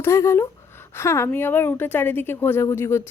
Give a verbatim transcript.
কোথায় গেল? হ্যাঁ, আমি আবার উঠে চারিদিকে খোঁজাখুঁজি করছি